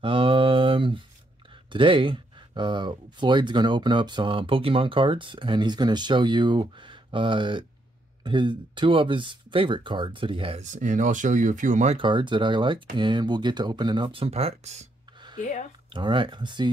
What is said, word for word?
Um, today, uh, Floyd's going to open up some Pokemon cards, and he's going to show you uh, his two of his favorite cards that he has. And I'll show you a few of my cards that I like, and we'll get to opening up some packs. Yeah. All right, let's see.